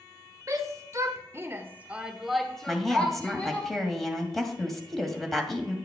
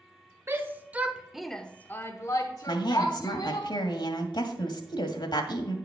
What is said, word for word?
mister Penis, I'd like to My hands wrap smart you in like a... fury, and I guess the mosquitoes have about eaten.